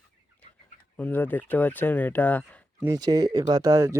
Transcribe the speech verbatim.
বন্ধুরা দেখতে পাচ্ছেন এটা নিচে পাতা